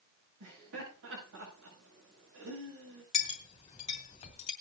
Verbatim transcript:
(no speech)